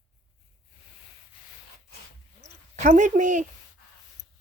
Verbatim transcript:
Come with me.